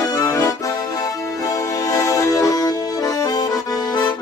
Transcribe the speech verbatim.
(no speech)